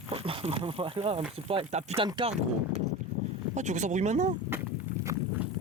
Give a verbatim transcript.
Voilà, c'est pas ta putain de carte, gros. Ah, tu veux que ça brûle maintenant?